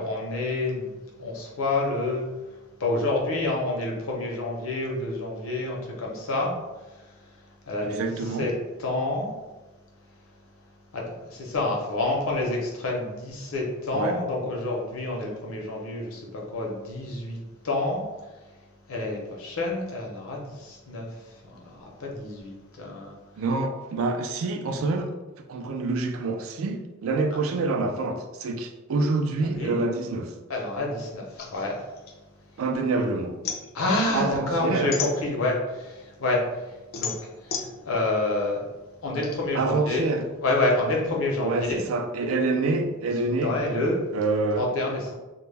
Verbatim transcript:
On est, on soit le, pas aujourd'hui, hein, on est le premier janvier ou le deux janvier, un truc comme ça. Elle avait Exactement. dix-sept ans. Ah, c'est ça, il faut vraiment prendre les extrêmes. dix-sept Ouais. ans, donc aujourd'hui on est le premier janvier, je sais pas quoi, dix-huit ans. Et l'année prochaine, elle en aura dix-neuf, on n'aura pas dix-huit, hein. Non, bah si, en soi, faut comprendre logiquement. Si l'année prochaine elle en a vingt, c'est qu'aujourd'hui elle en a dix-neuf. Elle en a dix-neuf, ouais. Indéniablement. Ah, d'accord, j'ai compris, ouais. Ouais, donc, euh, on est le premier janvier. Avant-hier. Ouais, ouais, on est le premier Ouais, c'est janvier. ça. Et elle est née, elle est née Ouais, le euh, trente et un décembre.